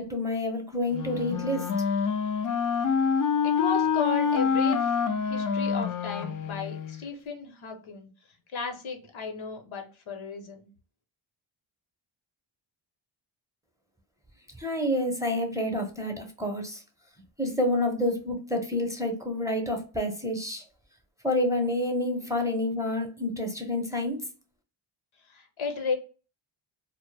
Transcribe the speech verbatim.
To my ever growing to read list. It was called A Brief History of Time by Stephen Hawking. Classic, I know, but for a reason. Ah, yes, I have read of that, of course. It's the one of those books that feels like a rite of passage for even any for anyone interested in science. It